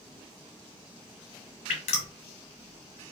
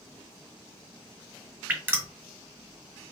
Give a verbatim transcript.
(no speech)